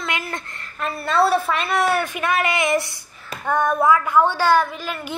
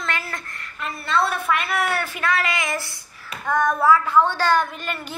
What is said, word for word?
men, and now the final finale is uh, what how the villain gives